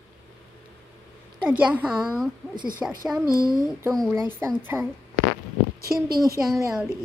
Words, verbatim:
大家好，我是小虾米，中午来上菜，清冰箱料理。